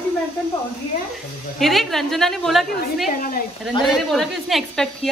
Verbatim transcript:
ये देख, रंजना ने बोला कि उसने रंजना ने बोला कि उसने एक्सपेक्ट किया